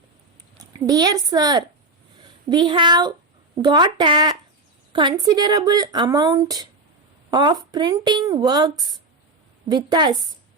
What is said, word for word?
Dear Sir, we have got a considerable amount of printing works with us